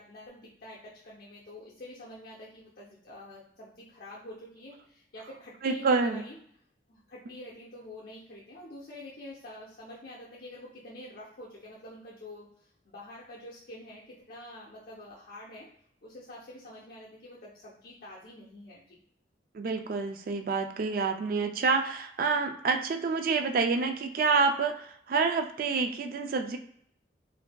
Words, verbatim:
अंदर दिखता है टच करने में, तो इससे भी समझ में आता है कि वो तज अ, सब्ज़ी खराब हो चुकी है या फिर खट्टी है बिल्कुल। ज़्यादा ही, खट्टी रहती है तो वो नहीं खरीदें। और दूसरे देखिए स समझ में आता था कि अगर वो कितने रफ़ हो चुके हैं, मतलब उनका जो बाहर का जो स्किन है कितना मतलब हार्ड है, उस हिसाब से भी समझ में आ जाता है कि वो तब सब्ज़ी ताज़ी नहीं है। जी। बिल्कुल, सही बात कही आपने। अच्छा अ, अच्छा तो मुझे ये बताइए ना कि क्या आप हर हफ़्ते एक ही दिन सब्ज़ी